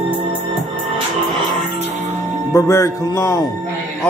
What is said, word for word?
Burberry cologne.